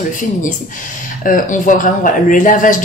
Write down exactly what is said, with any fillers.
le féminisme. Euh, on voit vraiment voilà, le lavage